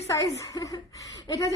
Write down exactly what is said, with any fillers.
size এটা